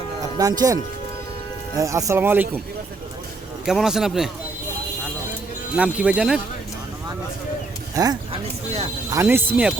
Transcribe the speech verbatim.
আপনি আনছেন? আসসালামু আলাইকুম, কেমন আছেন আপনি? নাম কি ভাই জানেন? হ্যাঁ, আনিস মিয়া।